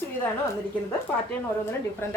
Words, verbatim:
വീതമാണ് വന്നിരിക്കുന്നത്. പാറ്റേൺ ഓരോന്നിനും ഡിഫറെൻ്റ്